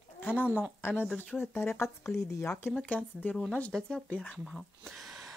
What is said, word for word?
انا نو انا درتوها الطريقه التقليديه كما كانت ديرونا جداتي ربي يرحمها.